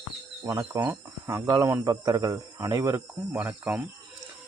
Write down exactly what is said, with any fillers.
வணக்கம். அங்காளம்மன் பக்தர்கள் அனைவருக்கும் வணக்கம்.